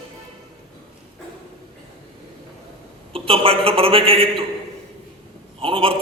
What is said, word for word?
ಉತ್ತಮ್ ಪಾಟೀಲ್ ಬರಬೇಕಾಗಿತ್ತು, ಅವನು ಬರ್ತಾರೆ.